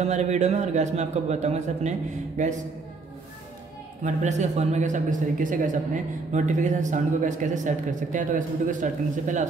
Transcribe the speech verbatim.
हमारे वीडियो में। और गैस मैं आपको बताऊंगा से अपने गैस वन प्लस के फ़ोन में गैस आप किस तरीके से गैस अपने नोटिफिकेशन साउंड को गैस कैसे सेट कर सकते हैं। तो गैस वीडियो को स्टार्ट करने से पहले आप